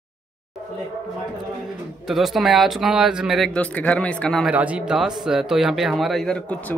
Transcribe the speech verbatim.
तो दोस्तों मैं आ चुका हूँ आज मेरे एक दोस्त के घर में, इसका नाम है राजीव दास। तो यहाँ पे हमारा इधर कुछ